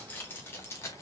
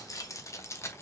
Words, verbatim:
(no speech)